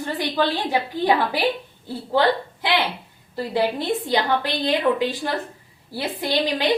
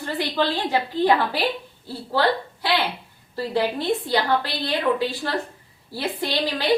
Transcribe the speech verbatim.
से इक्वल नहीं है, जबकि यहाँ पे इक्वल है। तो दैट मीन्स यहाँ पे ये रोटेशनल, ये सेम इमेज